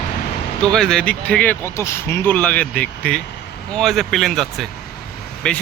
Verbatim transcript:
তো গাইস এদিক থেকে কত সুন্দর লাগে দেখতে। ওই যে প্লেন যাচ্ছে।